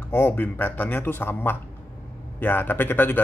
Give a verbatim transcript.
oh beam patternnya tuh sama ya, tapi kita juga